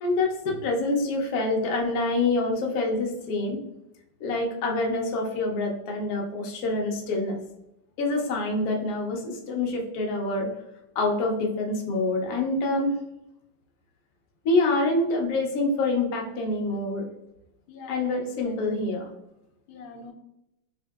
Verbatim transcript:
And that's the presence you felt, and I also felt the same. Like awareness of your breath and uh, posture and stillness is a sign that nervous system shifted our out of defense mode, and um, we aren't bracing for impact anymore, Yeah, and we're simple here. yeah, no.